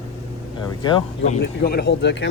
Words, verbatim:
There we go. You want, me, you want me to hold the camera?